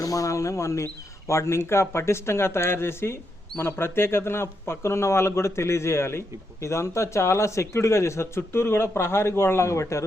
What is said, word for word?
నిర్మాణాలను వాటిని వాటిని ఇంకా పటిష్టంగా తయారు చేసి మన ప్రత్యేకతను పక్కనున్న వాళ్ళకు కూడా తెలియజేయాలి. ఇదంతా చాలా సెక్యూర్డ్గా చేశారు. చుట్టూరు కూడా ప్రహారీ గోడలాగా పెట్టారు.